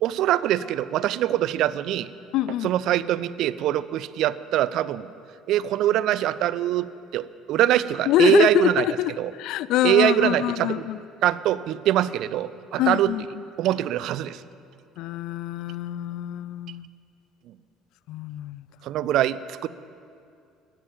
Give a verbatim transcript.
おそらくですけど、私のこと知らずに、うんうん、そのサイト見て登録してやったら多分、えー、この占い師当たるって、占い師っていうか エーアイ 占いですけど、エーアイ 占いってちゃんと、ちゃんと言ってますけれど、当たるって思ってくれるはずです。うん、そのぐらい作っ